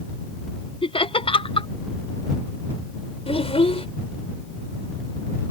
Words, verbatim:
Easy.